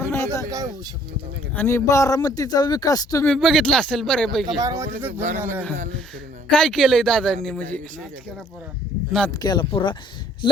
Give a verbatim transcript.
काय होऊ शकतो. आणि बारामतीचा विकास तुम्ही बघितला असेल बऱ्यापैकी. काय केलंय दादांनी म्हणजे नाद केला पुरा.